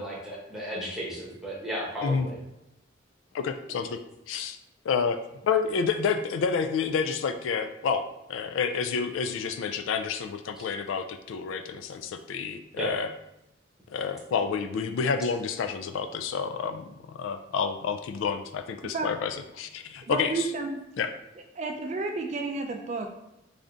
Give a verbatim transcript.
like the, the edge cases, but yeah, probably. Mm-hmm. Okay, sounds good. Uh, but that, that, that, that just like, uh, well, uh, as you as you just mentioned, Anderson would complain about it too, right? In the sense that the, yeah. uh, uh, well, we, we, we had long discussions about this, so um, uh, I'll, I'll keep going. I think this clarifies it. Okay, yeah. At the very beginning of the book,